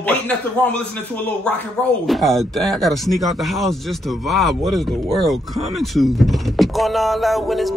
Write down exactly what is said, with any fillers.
Ain't nothing wrong with listening to a little rock and roll. God dang, I gotta sneak out the house just to vibe. What is the world coming to? Going all out when it's